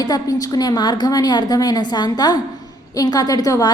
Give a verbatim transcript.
తప్పించుకునే మార్గం అని అర్థమైన శాంత ఇంకా అతడితో